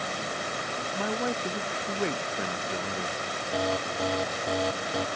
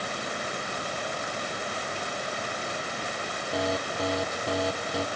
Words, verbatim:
My wife is a great friend, George.